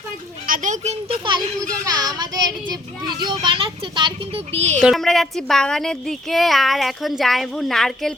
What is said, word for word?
আদৌ কিন্তু কালী পুজো না, আমাদের যে ভিডিও বানাচ্ছে তার কিন্তু বিয়ে। আমরা যাচ্ছি বাগানের দিকে, আর এখন জামাইবু নারকেল